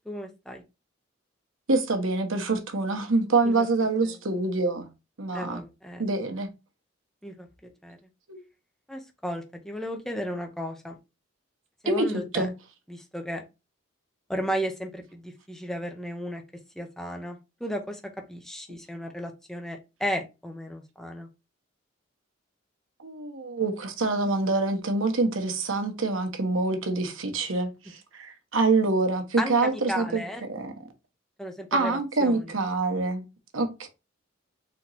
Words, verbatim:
Tu come stai? Io sto bene per fortuna, un po' Mi fa invasa dallo piacere. studio, Eh ma vabbè, bene. mi fa piacere. Ascolta, ti volevo chiedere una cosa. Dimmi Secondo tutto. te, visto che ormai è sempre più difficile averne una e che sia sana, tu da cosa capisci se una relazione è o meno sana? Uh, questa è una domanda veramente molto interessante, ma anche molto difficile. Allora, più che Anche altro sai amicale, eh, perché sono sempre ah, anche relazioni. amicale. Ok.